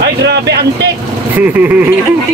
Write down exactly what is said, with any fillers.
Ay, grabe, antik! Antik!